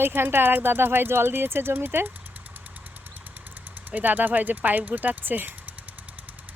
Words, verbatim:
ওইখানটা আর এক দাদা ভাই জল দিয়েছে জমিতে, ওই দাদা ভাই যে পাইপ গুটাচ্ছে।